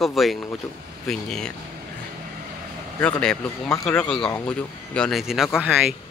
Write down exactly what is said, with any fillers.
có viền của chú, viền nhẹ, rất là đẹp luôn, con mắt nó rất là gọn của chú. Giò này thì nó có hai